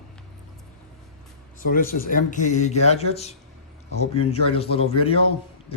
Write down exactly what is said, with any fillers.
So this is M K E Gadgets. I hope you enjoyed this little video.